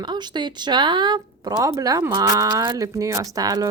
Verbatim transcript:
o štai čia problema lipni juostelių